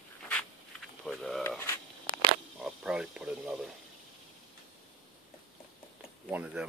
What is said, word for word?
put, uh, I'll probably put another one of them